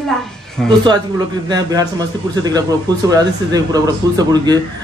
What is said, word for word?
दोस्तों आज के ब्लॉग कितने हैं बिहार समस्तीपुर से देख रहा पूरा फुल से आदि से देख पूरा पूरा फुल से बुड़ गए